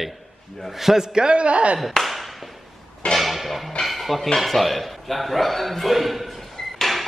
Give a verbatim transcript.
Yeah. Let's go then! Oh my god, I'm fucking excited. Jack, we're up and tweet.